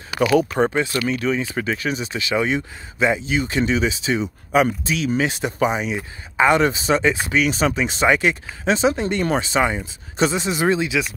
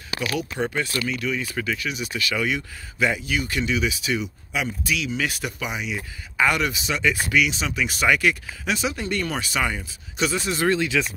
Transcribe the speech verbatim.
The whole purpose of me doing these predictions is to show you that you can do this too. I'm demystifying it out of so, it's being something psychic and something being more science. Because this is really just